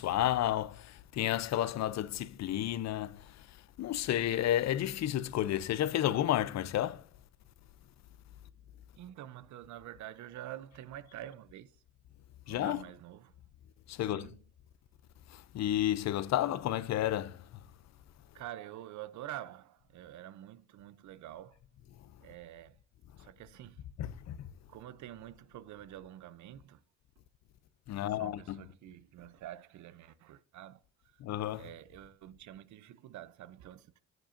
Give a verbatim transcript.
pessoal, tem as relacionadas à disciplina. Não sei, é, é difícil de escolher. Você já fez alguma arte marcial? Então, Matheus, na verdade eu já lutei Muay Thai uma vez, quando era Já? mais novo. Você gost... E você gostava? Como é que era? Cara, eu, eu adorava. Eu- era muito, muito legal. É, Só que assim, como eu tenho muito problema de alongamento, eu sou uma Ah, pessoa que, que meu ciático ele é meio encurtado, aham. é, eu, eu tinha muita dificuldade, sabe? Então, antes